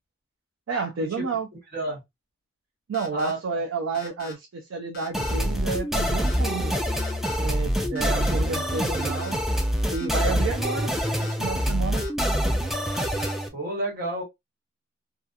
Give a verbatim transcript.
É Que tipo de artesanal. comida lá? Não, lá Ah, só tá. é lá as especialidades deles é fazer tudo. É, é hambúrguer artesanal e vai abrir agora, esse final de semana. Pô, legal.